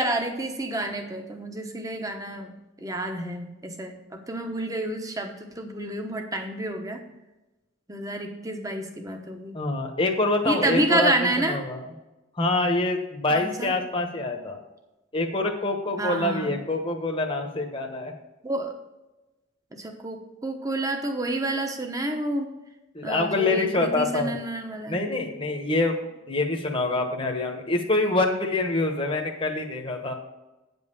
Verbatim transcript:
आ रही थी इसी गाने पे, तो मुझे इसीलिए गाना याद है ऐसे। अब तो मैं भूल गई हूँ शब्द, तो भूल गई हूँ, बहुत टाइम भी हो गया, दो हज़ार इक्कीस बाईस की बात होगी। हाँ, एक और बताऊं, ये तभी एक का और गाना आपने है ना? सुना होगा। हाँ, ये कौन बाईस के सा? आसपास ही आया था। एक और कोको हाँ कोला भी है, हाँ, कोको कोला नाम से एक गाना है। वो अच्छा कोको कोला तो वही वाला सुना है वो, अ, आपको जो लिरिक्स कृति बताता हूँ। सनन वाला। नहीं नहीं नहीं, ये ये भी सुना होगा आपने, हरियाणा, इसको भी वन बिलियन व्यूज है, मैंने कल ही देखा था।